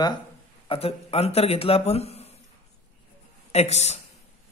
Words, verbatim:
आता अंतर घेतलं आपण एक्स.